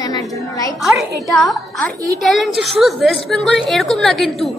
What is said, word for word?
জানার জন্য রাইট। আর এটা আর এই ট্যালেন্ট শুধু ওয়েস্ট বেঙ্গল এরকম না, কিন্তু